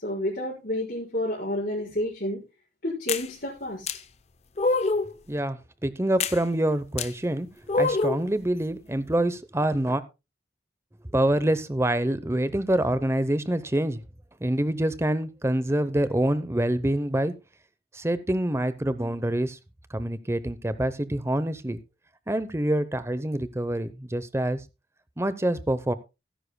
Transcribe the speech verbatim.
So, without waiting for organization to change the past. Yeah, picking up from your question, I strongly believe employees are not powerless while waiting for organizational change. Individuals can conserve their own well being by setting micro boundaries, communicating capacity honestly, and prioritizing recovery just as much as perform.